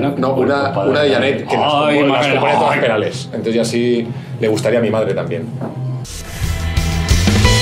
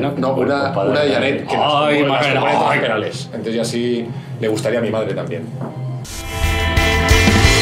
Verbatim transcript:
No, no una, una de Janet, que nos compone, las compone todas penales. Entonces así le gustaría a mi madre también.